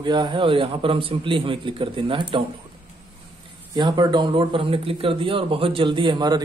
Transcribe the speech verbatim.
गया है और यहाँ पर हम सिंपली हमें क्लिक कर देना है डाउनलोड। यहाँ पर डाउनलोड पर हमने क्लिक कर दिया और बहुत जल्दी हमारा